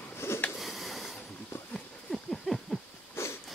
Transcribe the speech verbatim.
(no speech)